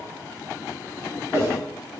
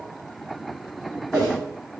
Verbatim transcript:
(no speech)